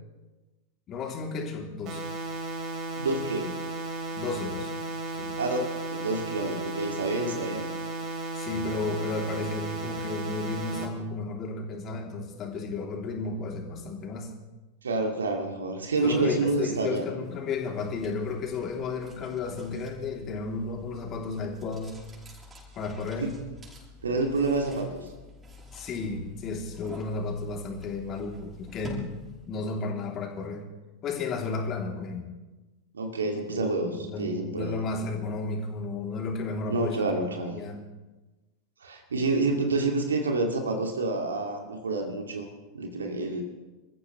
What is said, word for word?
Lo máximo que he hecho, doce. ¿Doce? doce, doce. Ah, doce kilómetros, esa vez. Sí, pero, pero al parecer como que mi ritmo está un poco mejor de lo que pensaba, entonces tal vez si le bajo el ritmo puedo hacer bastante más. Claro, claro, mejor. Es que el Solo que ahorita estoy, estoy está ya. buscando un cambio de zapatilla. Yo creo que eso, eso va a ser un cambio bastante grande, el tener unos, unos zapatos adecuados para correr. ¿Tienes un problema de zapatos? Sí, sí, es, yo uso unos zapatos bastante malos que no son para nada para correr. Pues sí, en la suela plana, por ejemplo. Ok, pisa huevos. Sí, No es lo más ergonómico, no, no es lo que mejor no, aprovecha la claro, claro. batería. Y si, si tú sientes que cambiar de zapatos te va a mejorar mucho el, el,